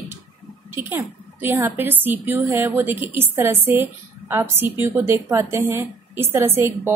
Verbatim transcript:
ठीक है। तो यहाँ पे जो सीपीयू है वो देखिए इस तरह से आप सीपीयू को देख पाते हैं, इस तरह से एक